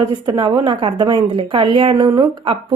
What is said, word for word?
ఆలోచిస్తున్నావో నాకు అర్థమైందిలే. కళ్యాణ్ను అప్పు